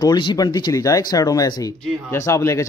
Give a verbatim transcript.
trolley सी बनती चली जाए एक साइडों में ऐसे ही, जैसा आप लेके